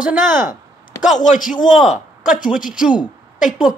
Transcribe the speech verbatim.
sana có ua chỉ ua có chúa chỉ chủ tay tua